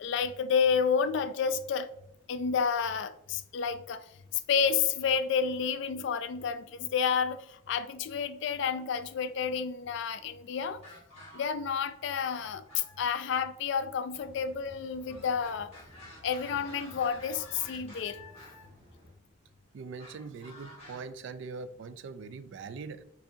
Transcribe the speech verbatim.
like they won't adjust in the s- like uh, space where they live in foreign countries. They are habituated and cultivated in uh, India. They are not uh, uh, happy or comfortable with the environment what they see there. You mentioned very good points, and your points are very valid.